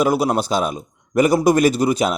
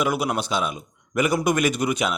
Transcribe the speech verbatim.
మిత్రులకు నమస్కారాలు. Welcome to village Guru channel.